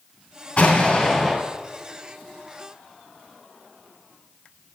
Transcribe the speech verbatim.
(no speech)